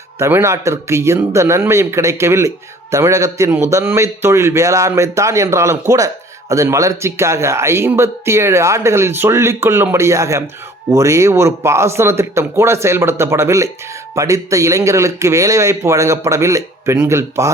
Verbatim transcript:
தமிழ்நாட்டிற்கு எந்த நன்மையும் கிடைக்கவில்லை. தமிழகத்தின் முதன்மை தொழில் வேளாண்மை தான் என்றாலும் கூட அதன் வளர்ச்சிக்காக ஐம்பத்தி ஏழு ஆண்டுகளில் சொல்லிக் கொள்ளும்படியாக ஒரே ஒரு பாசன திட்டம் கூட செயல்படுத்தப்படவில்லை. படித்த இளைஞர்களுக்கு வேலைவாய்ப்பு வழங்கப்படவில்லை. பெண்கள் பா